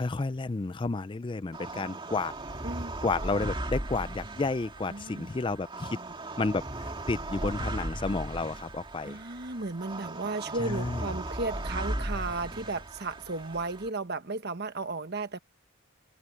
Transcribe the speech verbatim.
ค่อยๆแล่นเข้ามาเรื่อยๆเหมือนเป็นการกวาดอืมกวาดเราได้แบบได้กวาดหยักไย่กวาดสิ่งที่เราแบบคิดมันแบบติดอยู่บนผนังสมองเราอะครับออกไปอาเหมือนมันแบบว่าช่วยใช่ลดความเครียดค้างคาที่แบบสะสมไว้ที่เราแบบไม่สามารถเอาออกได้แต่